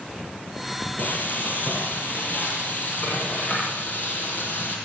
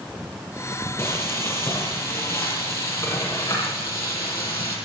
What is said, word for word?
(no speech)